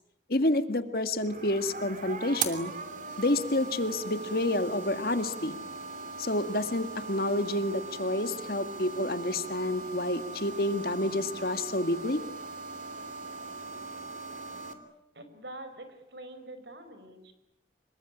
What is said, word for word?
Even if the person fears confrontation, they still choose betrayal over honesty. So, doesn't acknowledging the choice help people understand why cheating damages trust so deeply? It does explain the damage.